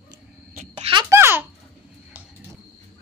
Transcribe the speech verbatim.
Hadi.